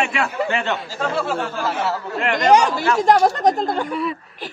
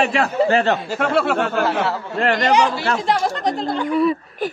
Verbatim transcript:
Lihat dong. Lihat dong.